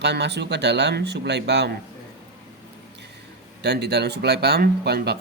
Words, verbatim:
akan masuk ke dalam supply pump. Dan di dalam supply pump bahan bakar